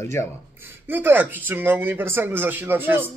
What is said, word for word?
działa. No tak, przy czym no, uniwersalny zasilacz no, jest